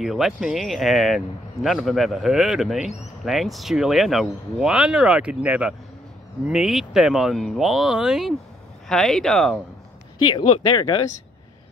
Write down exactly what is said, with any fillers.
You left me and none of them ever heard of me. Thanks, Julia. No wonder I could never meet them online. Hey, darling. Here, look, there it goes.